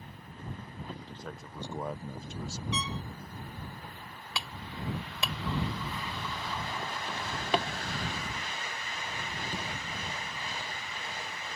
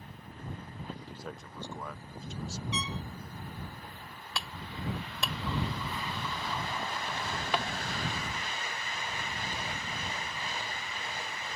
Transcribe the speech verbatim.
The detective was glad enough to listen.